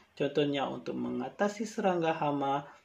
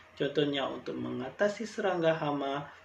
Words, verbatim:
Contohnya untuk mengatasi serangga hama,